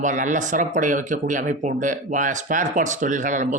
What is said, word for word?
ரொம்ப நல்ல சிறப்படைய வைக்கக்கூடிய அமைப்பு உண்டு. ஸ்பேர் பார்ட்ஸ் தொழில்களை ரொம்ப